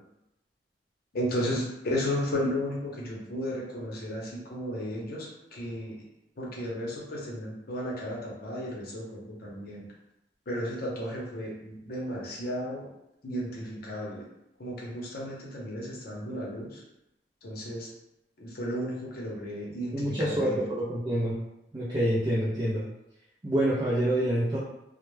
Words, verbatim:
Entonces, eso fue lo único que yo pude reconocer así como de ellos, que, porque el resto pues tenían toda la cara tapada y el resto del cuerpo también. Pero ese tatuaje fue demasiado identificable, como que justamente también les está dando la luz. Entonces, fue lo único que logré Y mucha identificar de suerte, por ellos. lo que entiendo. Ok, entiendo, entiendo. Bueno, caballero Dylan, entonces